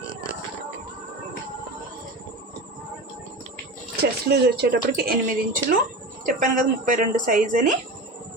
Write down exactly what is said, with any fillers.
Chest loose వచ్చేటప్పటికి ఎనిమిది ఇంచులు చెప్పాను కదా, ముప్పై రెండు సైజ్ అని.